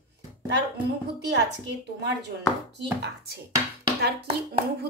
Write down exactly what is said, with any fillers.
তার অনুভূতি আজকে তোমার জন্য কি আছে, তার কি অনুভূতি